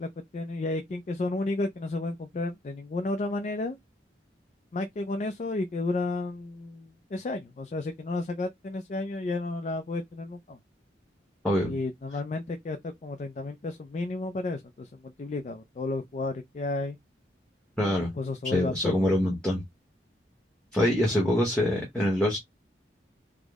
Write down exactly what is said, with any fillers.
las cuestiones, y hay skins que son únicas, que no se pueden comprar de ninguna otra manera, más que con eso, y que duran ese año. O sea, si que no la sacaste en ese año, ya no la puedes tener nunca más. Obvio. Y normalmente hay que gastar como treinta mil pesos mínimo para eso, entonces multiplica por todos los jugadores que hay, Claro, pues eso se sí, vuelve eso absurdo. acumula un montón. Fue, y hace poco se, en el LoL